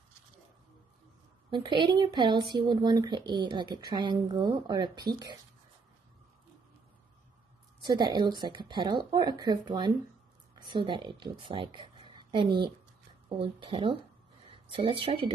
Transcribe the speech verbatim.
When creating your petals, you would want to create like a triangle or a peak so that it looks like a petal, or a curved one so that it looks like any old petal. So let's try to do